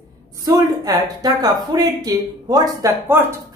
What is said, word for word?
Sold at Taka four eighty. What's the cost?